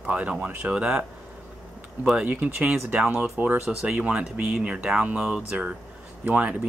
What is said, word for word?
Probably don't want to show that. But you can change the download folder, so say you want it to be in your downloads, or you want it to be